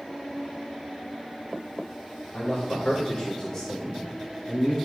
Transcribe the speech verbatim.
I love the heritage of this thing. And you